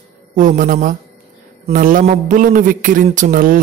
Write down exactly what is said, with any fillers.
ఓ మనమా, నల్ల మబ్బులను వెక్కిరించు నల్ల